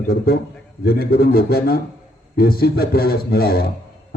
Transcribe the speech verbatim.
करतो जेणेकरून लोकांना एसटीचा प्रवास मिळावा।